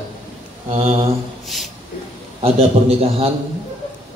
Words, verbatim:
uh, ada pernikahan